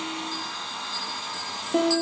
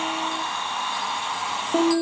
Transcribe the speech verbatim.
(no speech)